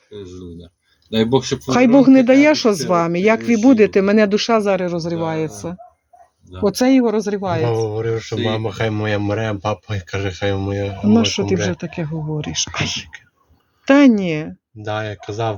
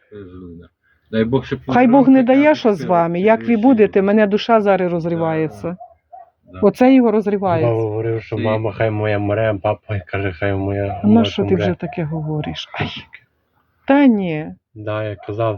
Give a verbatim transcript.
Дай Бог, щоб Хай Бог не дає, що з вами. Як ви будете, мене душа зараз розривається. Да. Оце його розривається. Мама говорив, що мама хай моя мре, а папа каже, хай моя... Ну що ти вже таке говориш? Ай. Та ні. Да, я казав.